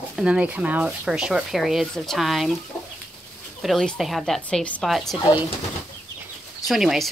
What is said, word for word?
and then they come out for short periods of time, but at least they have that safe spot to be. So anyways,